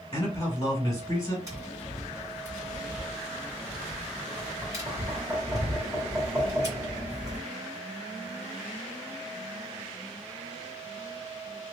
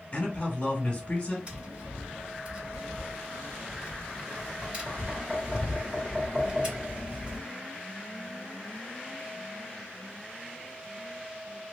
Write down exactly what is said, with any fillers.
Anna Pavlovna is present.